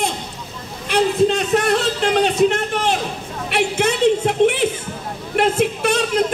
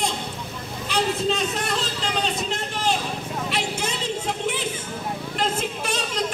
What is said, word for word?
Ang sinasahod ng mga senador ay galing sa buwis ng sektor ng